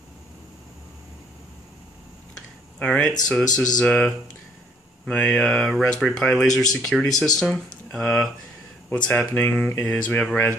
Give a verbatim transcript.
Alright, so this is uh, my uh, Raspberry Pi laser security system. Uh, what's happening is we have a Raspberry